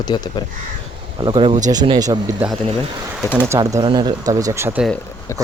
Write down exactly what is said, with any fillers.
ক্ষতি হতে পারে। ভালো করে বুঝে শুনে এইসব বিদ্যা হাতে নেবেন। এখানে চার ধরনের তাবিজ একসাথে